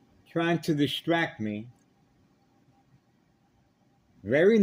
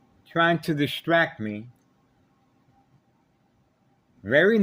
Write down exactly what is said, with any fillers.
trying to distract me. Very